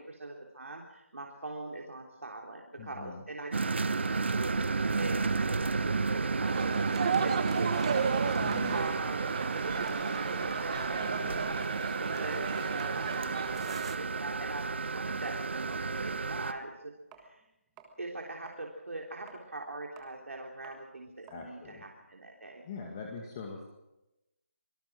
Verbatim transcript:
percent of the time, my phone is on silent because Mhm. and I use it and I know how to get rid of the phone, and so, um, that's one of the things I wanted to do that, you know, I don't wanna it's not and I wanted that to be in mind, it's just it's like I have to put I have to prioritize that around the things that need to Exactly. happen in that day. Yeah, that makes total